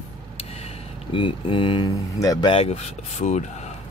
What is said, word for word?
mm, mm, that bag of food.